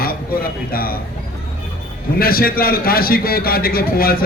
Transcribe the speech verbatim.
ఆపుకోరా బిడ్డ. పుణ్యక్షేత్రాలు కాశీకో కాటికో పోవాల్సిన